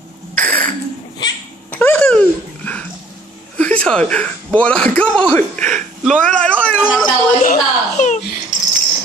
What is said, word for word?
Trời, bò là cướp rồi. Lùi lại thôi.